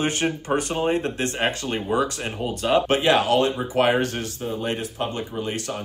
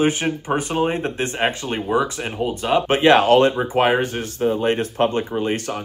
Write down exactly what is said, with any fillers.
solution personally that this actually works and holds up. But yeah, all it requires is the latest public release on